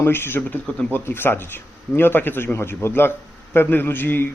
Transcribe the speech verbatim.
myśli, żeby tylko ten błotnik wsadzić. Nie o takie coś mi chodzi, bo dla pewnych ludzi